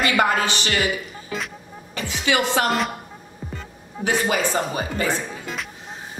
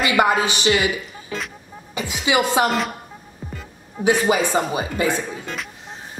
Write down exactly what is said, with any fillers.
everybody should feel some this way somewhat, basically. Right.